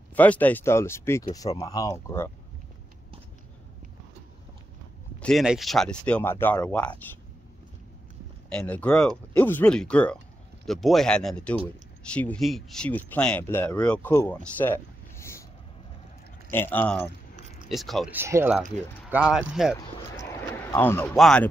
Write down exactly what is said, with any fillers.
First, they stole a speaker from my homegirl. Then they tried to steal my daughter's watch. And the girl, it was really the girl. The boy had nothing to do with it. She he she was playing blood real cool on the set. And um, it's cold as hell out here. God help. I don't know why the